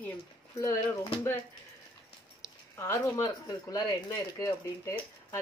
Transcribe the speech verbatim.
என் புள்ள வேற ரொம்ப ஆர்வமா இருக்கு இதுக்குள்ளார என்ன இருக்கு அப்படின்ட்டு.